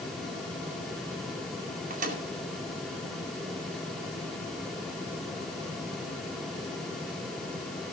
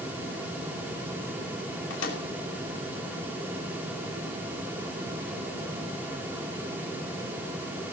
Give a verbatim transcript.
(no speech)